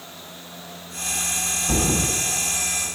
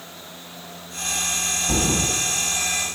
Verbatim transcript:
(no speech)